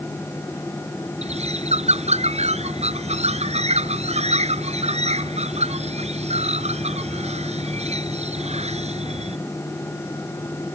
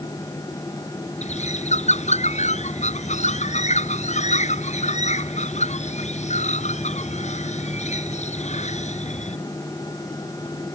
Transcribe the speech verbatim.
(no speech)